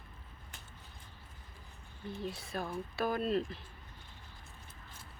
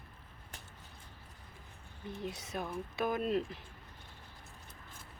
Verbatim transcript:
มีสองต้น